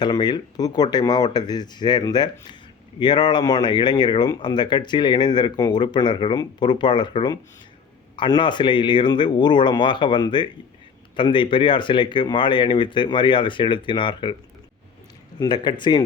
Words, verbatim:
தலைமையில் புதுக்கோட்டை மாவட்டத்தை சேர்ந்த ஏராளமான இளைஞர்களும் அந்த கட்சியில் இணைந்திருக்கும் உறுப்பினர்களும் பொறுப்பாளர்களும் அண்ணா சிலையில் இருந்து ஊர்வலமாக வந்து தந்தை பெரியார் சிலைக்கு மாலை அணிவித்து மரியாதை செலுத்தினார்கள். அந்த கட்சியின்